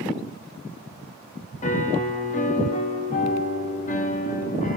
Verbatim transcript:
(no speech)